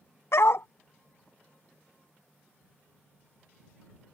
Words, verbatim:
(no speech)